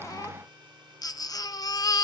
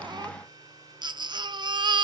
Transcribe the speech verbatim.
(no speech)